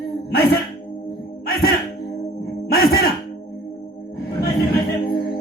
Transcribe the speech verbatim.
Maestra, maestra, maestra, maestra.